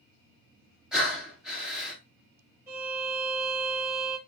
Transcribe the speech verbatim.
(no speech)